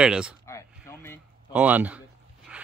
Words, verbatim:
There it is. All right, film me. Hold on.